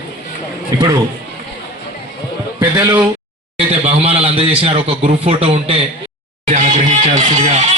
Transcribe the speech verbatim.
ఇప్పుడు పెద్దలు అయితే బహుమానాలు అందజేసినారు, ఒక గ్రూప్ ఫోటో ఉంటే అనుగ్రహించాల్సిందిగా